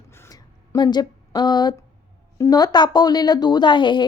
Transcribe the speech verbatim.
म्हणजे न तापवलेलं दूध आहे हे.